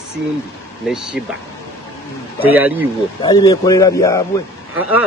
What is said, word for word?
Simbi ne Shiba teyaliwo ali bekolera byabwe.